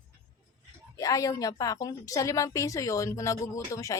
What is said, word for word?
Ayaw niya pa. Kung sa limang piso yun, kung nagugutom siya,